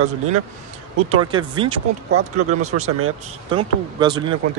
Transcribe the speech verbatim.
gasolina. O torque é vinte vírgula quatro quilogramas-forçamentos, tanto gasolina quanto